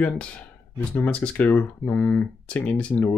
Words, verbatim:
Hvis nu man skal skrive nogle ting ind i sin note,